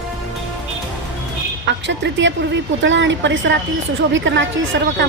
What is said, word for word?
अक्षय तृतीयेपूर्वी पुतळा आणि परिसरातील सुशोभीकरणाची सर्व कामे